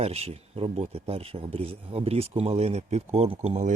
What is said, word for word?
Перші роботи, першу обріз, обрізку малини, підкормку малини.